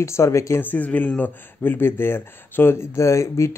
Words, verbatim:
seats or vacancies will no, will be there. So the B